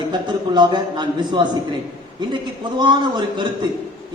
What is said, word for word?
கர்த்தருக்குள்ளாக நான் விசுவாசிக்கிறேன். இன்றைக்கு பொதுவான ஒரு கருத்து